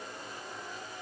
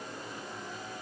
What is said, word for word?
(no speech)